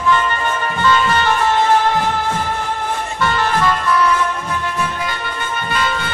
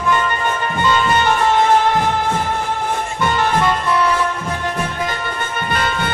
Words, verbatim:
(no speech)